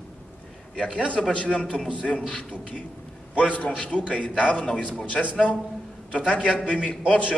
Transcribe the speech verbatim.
Jak ja zobaczyłem to Muzeum Sztuki, polską sztukę i dawną, i współczesną, to tak jakby mi oczy